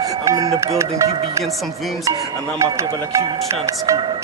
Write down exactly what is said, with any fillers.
I'm in the building, you be in some rooms, and I'm up here like you trying to scoop.